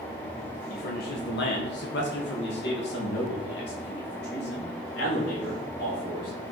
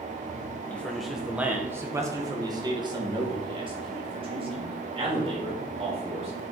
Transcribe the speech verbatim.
He furnishes the land, sequestered from the estate of some noble executed for treason, and the labor, all fours,